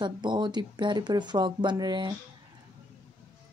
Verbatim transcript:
बहुत ही प्यारे प्यारे फ्रॉक बन रहे हैं।